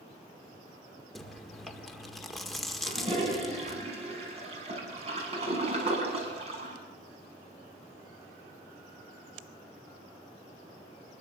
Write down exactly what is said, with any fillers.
(no speech)